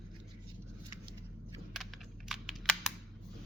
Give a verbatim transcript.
(no speech)